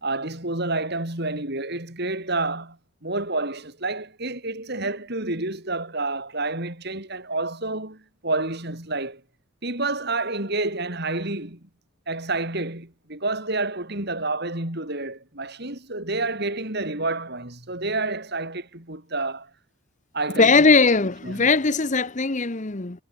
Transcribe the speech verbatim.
uh, disposal items to anywhere. It's create the more pollutions. Like it, it's a help to reduce the uh, climate change and also pollutions. Like peoples are engaged and highly excited because they are putting the garbage into their machines, so they are getting the reward points. So they are excited to put the items Where into. uh, Yeah. where this is happening in